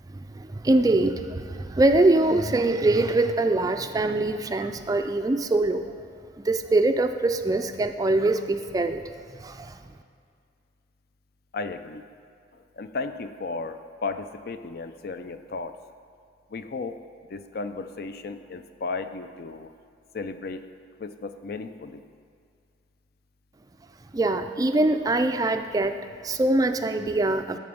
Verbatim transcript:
Indeed, whether you celebrate with a large family, friends, or even solo, the spirit of Christmas can always be felt. I agree. And thank you for participating and sharing your thoughts. We hope this conversation inspired you to celebrate Christmas meaningfully. Yeah, even I had get so much idea